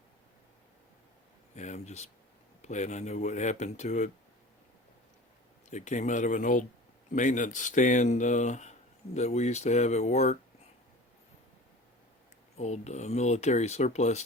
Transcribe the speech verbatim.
Yeah, I'm just glad I knew what happened to it. It came out of an old maintenance stand uh, that we used to have at work. Old uh, military surplus